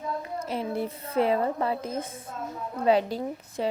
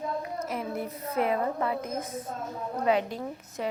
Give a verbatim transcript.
and the farewell parties, wedding